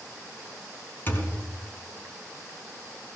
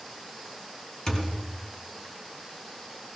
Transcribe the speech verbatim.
(no speech)